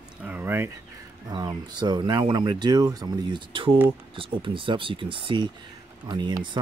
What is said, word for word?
All right. Um, so now what I'm going to do is I'm going to use the tool, just open this up so you can see on the inside.